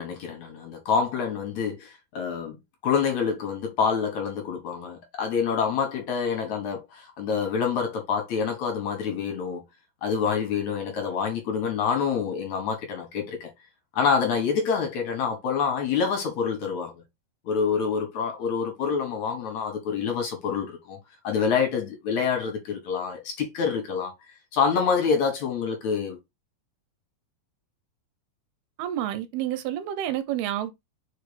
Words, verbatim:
நினைக்கிறேன் நானு. அந்த காம்ப்ளான் வந்து அ குழந்தைகளுக்கு வந்து பால்ல கலந்து குடுப்பாங்க. அது என்னோட அம்மாகிட்ட எனக்கு அந்த அந்த விளம்பரத்த பார்த்து எனக்கும் அது மாதிரி வேணும். அது மாரி வேணும். எனக்கு அத வாங்கி குடுங்கன்னு நானும் எங்க அம்மாகிட்ட நான் கேட்டுருக்கேன். ஆனா அத நான் எதுக்காக கேட்டேன்னா, அப்போலாம் இலவச பொருள் தருவாங்க. ஒரு ஒரு ஒரு ப்ரா ஒரு ஒரு பொருள் நம்ம வாங்குனோம்னா, அதுக்கு ஒரு இலவச பொருள் இருக்கும். அது விளையாட்டு விளையாடுறதுக்கு இருக்கலாம், ஸ்டிக்கர் இருக்கலாம். ஸோ அந்த மாதிரி ஏதாச்சும் உங்களுக்கு ஆமா. இப்ப நீங்க சொல்லும்போது எனக்கும் ஞாபகம்